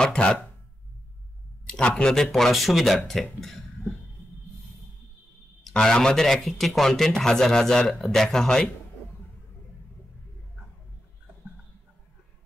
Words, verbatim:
অর্থাৎ আপনাদের পড়ার সুবিধার্থে। আর আমাদের এক একটি কন্টেন্ট হাজার হাজার দেখা হয়।